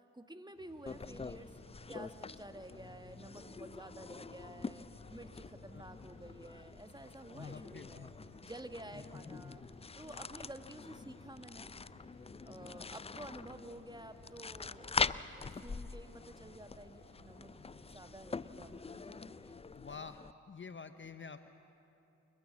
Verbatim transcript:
Cooking में भी हुए फेलियर्स, प्याज कच्चा रह गया है, नमक बहुत ज़्यादा रह गया है, मिर्ची खतरनाक हो गई है, ऐसा ऐसा हुआ है, जल गया है खाना। तो अपनी गलतियों से सीखा मैंने। अब तो अनुभव हो गया, अब तो सुन के ही पता चल जाता है कि नमक ज़्यादा है। वाह, ये वाकई में आप